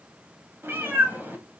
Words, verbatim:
(no speech)